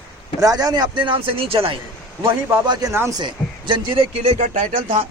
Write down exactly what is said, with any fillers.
राजा ने अपने नाम से नहीं चलाई, वही बाबा के नाम से। जंजीरे किले का टाइटल था